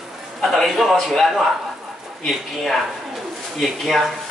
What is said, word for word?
啊，大家讲我笑安怎？伊会惊啊，伊会惊。